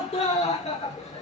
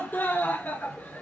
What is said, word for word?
(no speech)